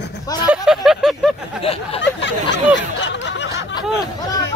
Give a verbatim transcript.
बराबर